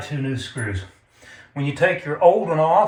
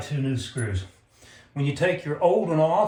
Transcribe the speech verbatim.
two new screws. When you take your old one off,